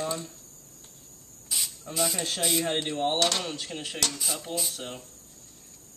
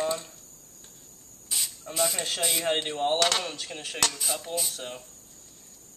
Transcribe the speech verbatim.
on. I'm not going to show you how to do all of them. I'm just going to show you a couple. So